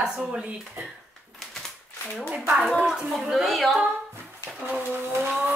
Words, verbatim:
soli. E, e poi ultimo prodotto. Io? Oh.